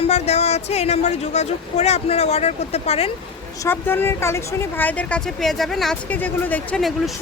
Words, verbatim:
Number দেওয়া আছে, এই নাম্বারে যোগাযোগ করে আপনারা অর্ডার করতে পারেন। সব ধরনের কালেকশনই ভাইদের কাছে পেয়ে যাবেন। আজকে যেগুলো দেখছেন এগুলো